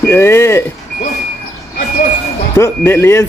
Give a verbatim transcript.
Eh. Tuh, Dek Liz.